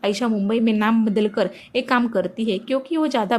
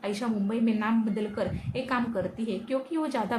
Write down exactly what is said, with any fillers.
आयशा मुंबई में नाम बदल कर एक काम करती है क्योंकि वो ज़्यादा